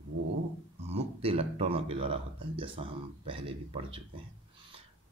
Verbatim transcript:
वो मुक्त इलेक्ट्रॉनों के द्वारा होता है, जैसा हम पहले भी पढ़ चुके हैं।